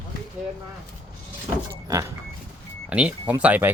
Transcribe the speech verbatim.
อ่ะอันนี้ผมใส่ไป